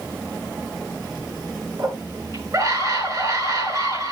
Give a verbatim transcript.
(no speech)